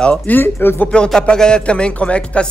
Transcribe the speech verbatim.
E eu vou perguntar pra galera também como é que tá